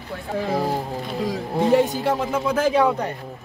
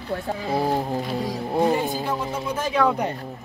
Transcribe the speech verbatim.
तो ऐसा ओ हो हो बी आई सी का मतलब पता है क्या होता है?